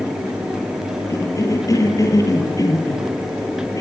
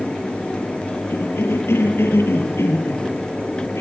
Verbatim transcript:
(no speech)